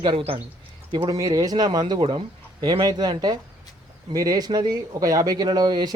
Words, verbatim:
జరుగుతుంది. ఇప్పుడు మీరు వేసిన మందు కూడా ఏమవుతుందంటే మీరు వేసినది ఒక యాభై కిలోలు వేసి